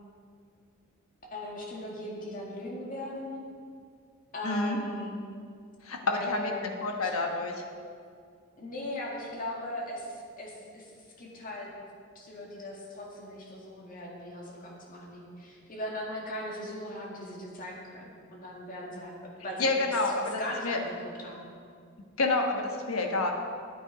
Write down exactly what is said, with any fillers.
äh, Schüler geben, die dann lügen werden. Mhm. Ähm, Aber die haben jetzt weil den Vorteil dadurch. ne, aber ich glaube, es es es gibt halt Schüler, die das trotzdem nicht versuchen werden, die Hausaufgaben zu machen. Die die werden dann halt keine Versuche haben, die sie dir zeigen können. Und dann werden sie halt, w weil Ja, sie genau, das aber fast das gar ist nicht mir angeguckt haben. genau, aber das ist mir egal.